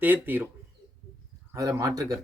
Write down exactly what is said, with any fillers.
தீரும். அதில் மாற்றுக்கிறது